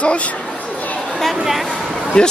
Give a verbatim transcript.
Coś? Dobra.